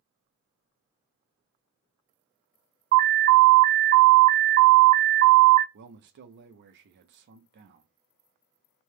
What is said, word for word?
Wilma still lay where she had sunk down.